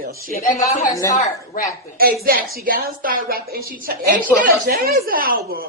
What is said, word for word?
She, yeah, that got her start rapping. Exactly. She got her start rapping, and she ch- and, and she for her jazz album.